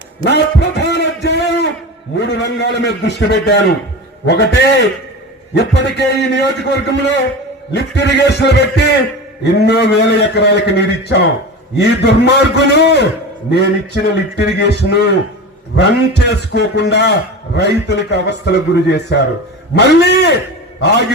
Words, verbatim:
నా ప్రధాన అధ్యాయం మూడు రంగాల మీద దృష్టి పెట్టాను. ఒకటి, ఇప్పటికే ఈ నియోజకవర్గంలో లిఫ్ట్ ఇరిగేషన్ పెట్టి ఎన్నో వేల ఎకరాలకు నీరిచ్చాం. ఈ దుర్మార్గులు నేనిచ్చిన లిఫ్ట్ ఇరిగేషన్ రన్ చేసుకోకుండా రైతులకు అవస్థలకు గురి చేశారు. మళ్ళీ ఆగి